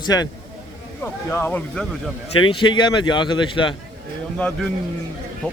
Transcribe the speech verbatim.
Sen? Yok ya, hava güzel hocam ya. Senin şey gelmedi ya arkadaşlar. Ee, onlar dün top